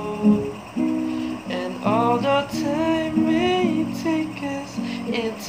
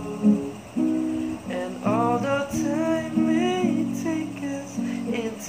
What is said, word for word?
And all the time it takes is